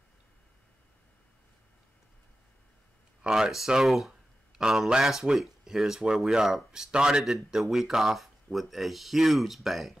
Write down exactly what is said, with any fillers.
All right, so um, last week, here's where we are. Started the, the week off with a huge bang.